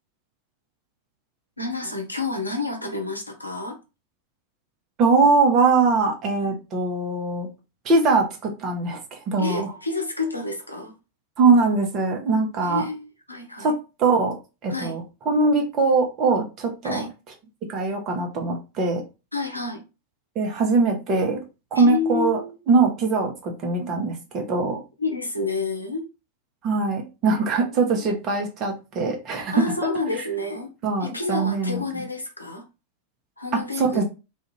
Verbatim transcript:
ナナさん、今日は何を食べましたか？今日は、えっと、ピザ作ったんですけえ、ど、ピザ作ったんですか？そうなんです。なんえー、か、はいはい。ちょっと、えっはい、と、小麦粉をちょっはい、と控えようかなと思って、はいはい。で、初めてえ米ー、粉のピザを作ってみたんですけど、いいですね。はい、なんかちょっと失敗しちゃって、ああ、そうなんですね。え、そう、ピザ残は手ごね念なんです。ですか？ホームあ、ベーク？そうです。